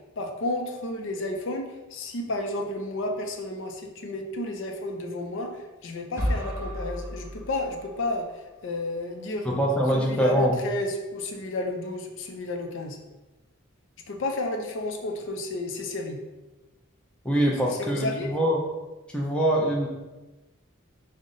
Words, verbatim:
Par contre, les iPhones, si par exemple moi personnellement, si tu mets tous les iPhones devant moi, je vais pas faire la comparaison. Je peux pas, je peux pas euh, dire Je peux pas faire la celui-là le différence. treize ou celui-là le douze ou celui-là le quinze. Je peux pas faire la différence entre ces, ces séries. Oui, parce C'est- Vous que tu savez? vois, tu vois, il,